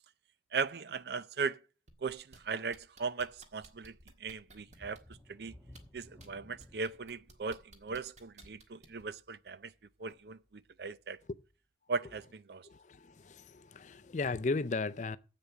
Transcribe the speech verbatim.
Every unanswered question highlights how much responsibility eh, we have to study these environments carefully because ignorance could lead to irreversible damage before even we realize that what has been lost. Yeah, I agree with that.